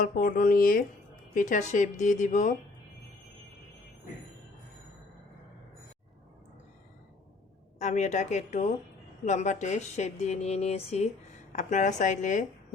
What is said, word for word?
অল্প ডো নিয়ে পিঠা শেপ দিয়ে দিব। আমি এটাকে একটু লম্বাটে শেপ দিয়ে নিয়ে নিয়েছি। আপনারা চাইলে